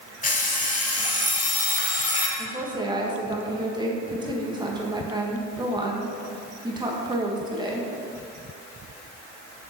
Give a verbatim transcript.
Unfortunately, I actually don't know if they continue to talk to him back then. Go on. You talk pearls today.